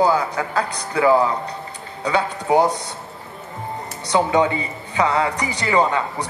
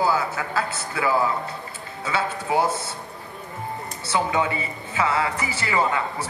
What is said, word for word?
En ekstra vekt på oss, som da de ti kiloene hos